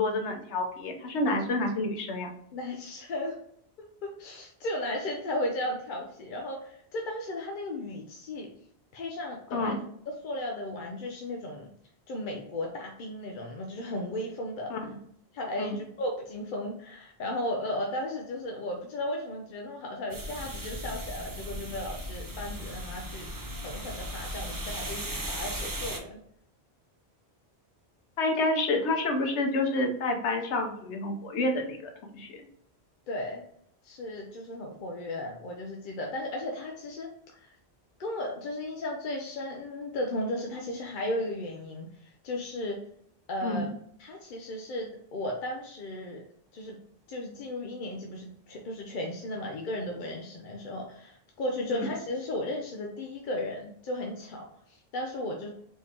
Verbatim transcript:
我真的很调皮耶，他是男生还是女生呀？男生，只有男生才会这样调皮。然后就当时他那个语气，配上本来嗯那个塑料的玩具是那种就美国大兵那种，就是很威风的，嗯他来了一句嗯，弱不禁风，然后我我当时就是我不知道为什么觉得那么好笑，一下子就笑起来了，结果就被老师班主任拉去狠狠的罚站了，在那边罚写作文。他应该是他是不是就是在班上属于很活跃的那个同学？对，是就是很活跃，我就是记得，但是而且他其实跟我就是印象最深的同桌是他其实还有一个原因，就是呃，嗯他其实是我当时就是就是进入一年级不是全都是全新的嘛，一个人都不认识，那个时候过去之后，他嗯其实是我认识的第一个人，就很巧，当时我就